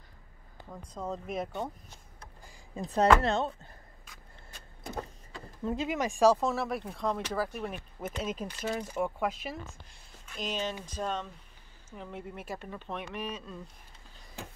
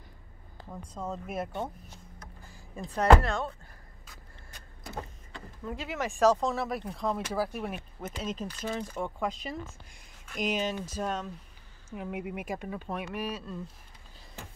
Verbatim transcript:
One solid vehicle, inside and out. I'm going to give you my cell phone number. You can call me directly when you, with any concerns or questions, and um, you know, maybe make up an appointment and